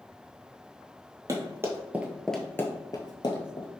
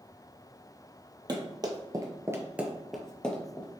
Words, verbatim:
(no speech)